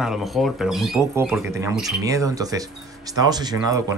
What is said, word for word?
a lo mejor, pero muy poco porque tenía mucho miedo, entonces estaba obsesionado con